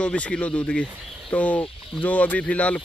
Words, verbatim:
चौबीस किलो दूध की। तो जो अभी फ़िलहाल